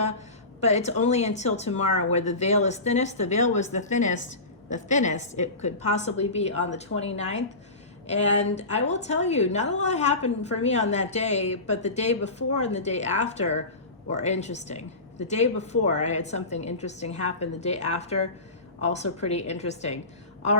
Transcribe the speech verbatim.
but it's only until tomorrow where the veil is thinnest. The veil was the thinnest, the thinnest it could possibly be on the twenty-ninth. And I will tell you, not a lot happened for me on that day, but the day before and the day after were interesting. The day before, I had something interesting happen. The day after, also pretty interesting. All